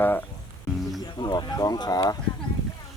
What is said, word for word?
มันออกสองขา